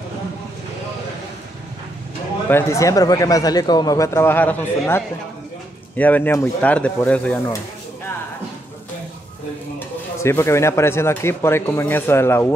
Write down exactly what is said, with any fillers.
Pues en diciembre fue que me salí, como me fui a trabajar a Sonsonate. Ya venía muy tarde, por eso ya no. Sí, porque venía apareciendo aquí por ahí como en eso de la una.